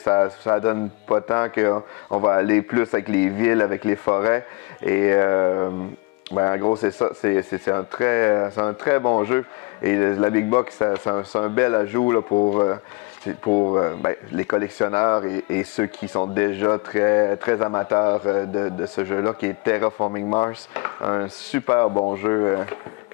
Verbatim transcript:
Ça, ça donne pas tant qu'on va aller plus avec les villes, avec les forêts. Et euh, ben, en gros, c'est ça. C'est un, un très bon jeu. Et la Big Box, c'est un, un bel ajout là, pour, pour ben, les collectionneurs et, et ceux qui sont déjà très, très amateurs de, de ce jeu-là, qui est Terraforming Mars. Un super bon jeu.